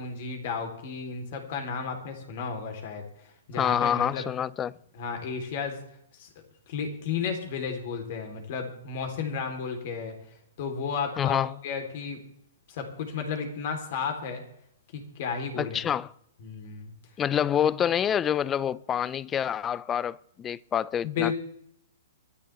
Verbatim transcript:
मुंजी, डाउकी, इन सब का नाम आपने सुना होगा शायद, जहाँ हाँ पर हाँ हाँ, मतलब सुना था। हाँ एशियाज क्लीनेस्ट विलेज बोलते हैं, मतलब मोहसिन राम बोल के है। तो वो आपका हाँ। हो गया कि सब कुछ मतलब इतना साफ है कि क्या ही बोले। अच्छा, हम्म। मतलब वो तो नहीं है जो मतलब वो पानी के आर पार आप देख पाते हो इतना? बिल